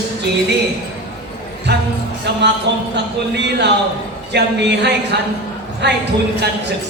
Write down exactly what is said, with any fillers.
กี่นี่ทั้งสมาคมตระกูลนี้เราจะมีให้คันให้ทุนการศึก